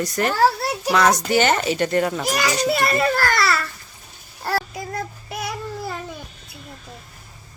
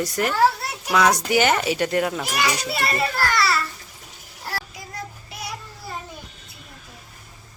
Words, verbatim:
হয়েছে মাছ দিয়ে এটা দিয়ে রান্না করবো এই সবজি দিয়ে।